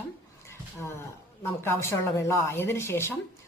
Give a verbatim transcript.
നമുക്ക് ആവശ്യമുള്ള വെള്ളം ആയതിനു ശേഷം